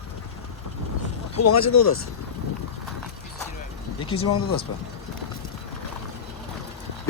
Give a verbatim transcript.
Pulun kaçında odası? iki yüz yirmi. iki yüz yirmi odası mı?